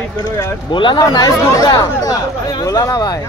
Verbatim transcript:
करो यार, बोला ना नाइस कुर्ता, बोला ना भाई।